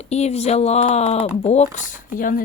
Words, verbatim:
і взяла бокс, я не